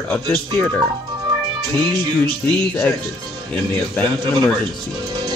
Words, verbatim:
of this theater. Please use these exits in the event of an emergency.